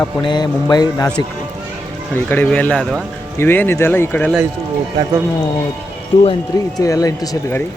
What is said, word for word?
ಪುಣೆ, ಮುಂಬೈ, ನಾಸಿಕ್ ಈ ಕಡೆ ಇವೆಲ್ಲ ಅದಾವ. ಇವೇನಿದೆಲ್ಲ ಈ ಕಡೆ ಎಲ್ಲ ಪ್ಲಾಟ್ಫಾರ್ಮು ಟೂ ಆ್ಯಂಡ್ ತ್ರೀ ಈಚೆ ಎಲ್ಲ ಇಂಟರ್ಸ್ಟೇಟ್ ಗಾಡಿ.